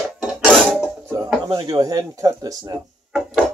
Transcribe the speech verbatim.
So I'm going to go ahead and cut this now.